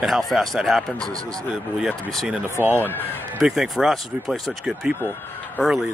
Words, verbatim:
And how fast that happens is, is, is will yet to be seen in the fall. And the big thing for us is we play such good people early